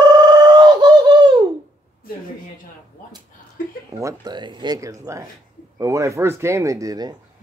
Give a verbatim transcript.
They're looking at you like, what the? What the heck is that? Well, when I first came, they did it.